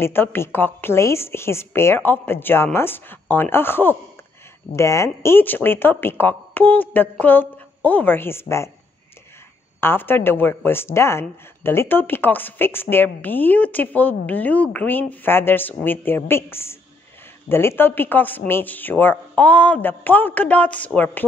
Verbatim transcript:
Little Peacock placed his pair of pajamas on a hook. Then each little peacock pulled the quilt over his bed. After the work was done, the little peacocks fixed their beautiful blue-green feathers with their beaks. The little peacocks made sure all the polka dots were placed